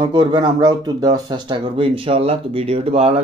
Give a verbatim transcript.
করবেন, আমরা উত্তর দেওয়ার চেষ্টা করবো ইনশাআল্লাহ। তো ভিডিওটি ভালো